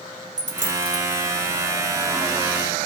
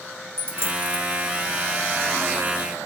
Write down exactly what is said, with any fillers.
(no speech)